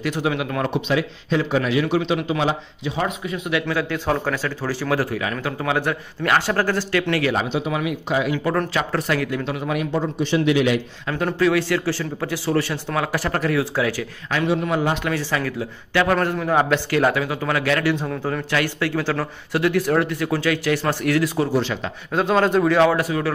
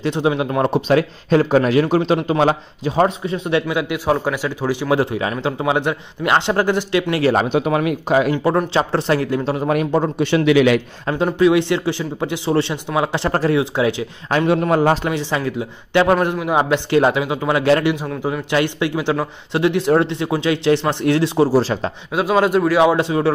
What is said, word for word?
ते सुद्धा मित्रांनो तुम्हाला खूप सारे हेल्प करणार, जेणेकरून मित्रांनो तुम्हाला जे हॉट क्वेश्चन सुद्धा आहेत मित्रांनो ते सॉल्व्ह करण्यासाठी थोडीशी मदत होईल। आणि मित्रांनो तुम्हाला जर तुम्ही अशा प्रकारचे स्टेपने गेला, मित्रांनो तुम्हाला मी इम्पॉर्टंट चॅप्टर सांगितले, मित्रांनो तुम्हाला इम्पॉर्टंट क्वेश्चन दिलेले आहेत आणि मित्रांनो प्रिव्हियस इयर क्वेश्चन पेपरचे सोल्युशन्स तुम्हाला कशा प्रकारे यूज करायचे आणि मित्रांनो तुम्हाला लास्टला मी जे सांगितलं त्याप्रमाणे तुम्ही अभ्यास केला तर मित्रांनो तुम्हाला गॅरंटी देऊन सांगतो तुम्ही चाळीस पैकी मित्रांनो सदतीस अडतीस एकोणचाळीस चाळीस मार्क्स इझिली स्कोर करू शकता। मित्रांनो तुम्हाला जर व्हिडिओ आवडला असेल व्हिडिओ